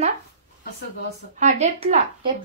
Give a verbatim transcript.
ना असं असं हा डेप्थला डेप्थ